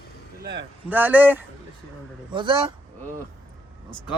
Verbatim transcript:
എന്താലേ നമസ്കാരം.